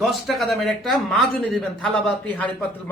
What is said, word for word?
দশ টাকা দামের একটা মাজনি দিবেন, থালা বাটি হাঁড়ি পাতিল